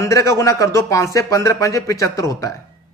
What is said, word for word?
पंद्रह का गुना कर दो पांच से, पंद्रह पंजे पिचहत्तर होता है।